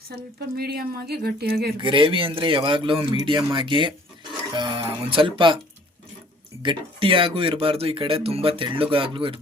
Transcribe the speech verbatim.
ಸ್ವಲ್ಪ ಮೀಡಿಯಂ ಆಗಿ ಗಟ್ಟಿಯಾಗಿ. ಗ್ರೇವಿ ಅಂದರೆ ಯಾವಾಗಲೂ ಮೀಡಿಯಂ ಆಗಿ ಒಂದು ಸ್ವಲ್ಪ ಗಟ್ಟಿಯಾಗೂ ಇರಬಾರ್ದು, ಈ ಕಡೆ ತುಂಬ ತೆಳ್ಳಗಾಗ್ಲೂ ಇರಬಾರ್ದು.